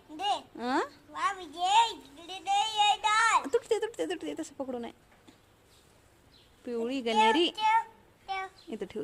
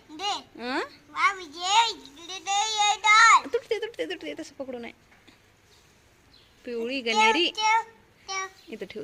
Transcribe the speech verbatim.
तुटते तुटते तुटते तसं पकडू नये. पिवळी गणेरी इथं ठेव.